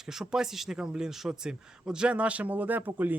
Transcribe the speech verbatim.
Що пасічникам, блін, що цим. Отже, наше молоде покоління